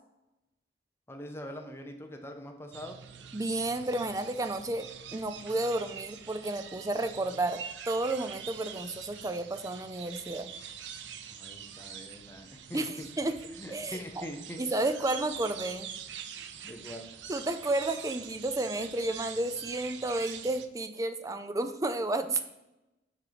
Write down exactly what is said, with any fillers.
Hola Isabela, muy bien. ¿Y tú qué tal? ¿Cómo has pasado? Bien, pero imagínate que anoche no pude dormir porque me puse a recordar todos los momentos vergonzosos que había pasado en la universidad. Ay, Isabela. ¿Y sabes cuál me acordé? ¿De cuál? ¿Tú te acuerdas que en quinto semestre yo mandé ciento veinte stickers a un grupo de WhatsApp?